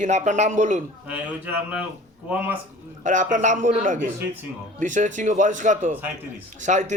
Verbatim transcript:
কিনা আপনার নাম বলুন। হ্যাঁ ওই যে আপনার কোয়া মাছ। আরে আপনার নাম বলুন আগে। বিশ্বজিৎ সিংহ। বিশ্বজিৎ সিংহ বয়স কত? সাঁইত্রিশ। সাঁইত্রিশ।